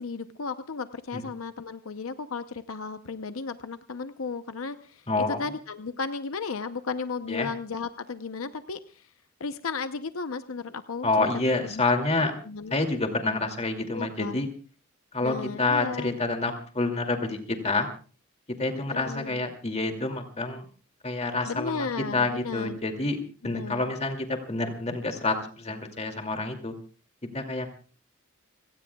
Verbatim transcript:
Di hidupku aku tuh nggak percaya Mhm. sama temenku, jadi aku kalau cerita hal-hal pribadi nggak pernah ke temenku, karena itu tadi Oh. kan, bukannya gimana ya, bukannya mau bilang Iya. jahat atau gimana, tapi riskan aja gitu loh Mas, menurut aku Oh cerita iya, pribadi soalnya ke temen. saya juga pernah ngerasa kayak gitu Iya Mbak, kan? jadi kalau Nah iya. kita cerita tentang vulnerability kita, kita itu ngerasa Mhm. kayak dia itu megang kayak rasa lemah Benar kita gitu. benar. Jadi bener kalau Benar. misalnya kita bener-bener nggak seratus persen percaya sama orang itu, kita kayak